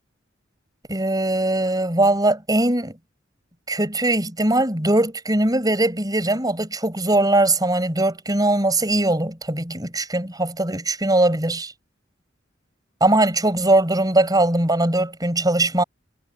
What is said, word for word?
Ee, valla en kötü ihtimal dört günümü verebilirim. O da çok zorlarsam hani dört gün olmasa iyi olur. Tabii ki üç gün, haftada üç gün olabilir. Ama hani çok zor durumda kaldım, bana dört gün çalışmam.